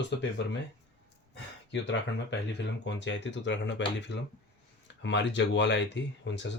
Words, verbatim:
दोस्तों पेपर में कि उत्तराखंड में पहली फिल्म कौन सी आई थी, तो उत्तराखंड में पहली फिल्म हमारी जगवाल आई थी उन्नीस सौ